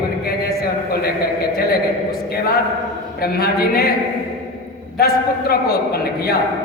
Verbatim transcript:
उनके जैसे उनको लेकर के चले गए। उसके बाद ब्रह्मा जी ने दस पुत्रों को उत्पन्न किया।